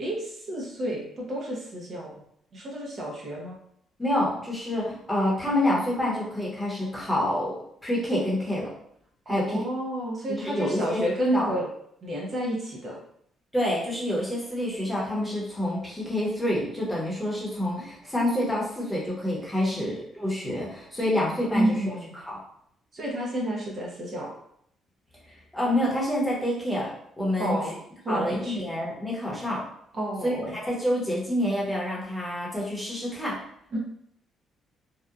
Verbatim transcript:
诶四岁不都是私校吗？你说的是小学吗？没有，就是呃，他们两岁半就可以开始考 Pre K 跟 K 了，还有 P，哦，所以就是它是有一些小学跟那个连在一起的。对，就是有一些私立学校，他们是从 P K three，就等于说是从三岁到四岁就可以开始入学，所以两岁半就需要去嗯，考。所以他现在是在私校。呃，没有，他现在在 daycare，我们去哦，考了一年没考上，所以我还哦，在纠结今年要不要让他再去试试看。嗯。